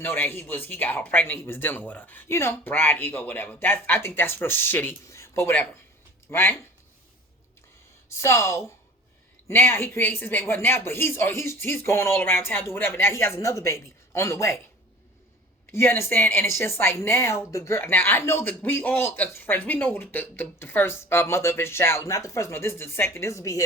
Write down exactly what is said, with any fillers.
know that he was, he got her pregnant, he was dealing with her. You know, pride, ego, whatever. That's, I think that's real shitty, but whatever. Right? So, now he creates his baby. Well, now, but he's, or he's, he's going all around town, do whatever. Now he has another baby on the way. You understand? And it's just like now the girl, now I know that we all, as friends, we know the, the, the first uh, mother of his child, not the first mother, this is the second, this will be his.